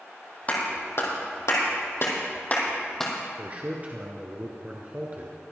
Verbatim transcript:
For a short time the war party halted.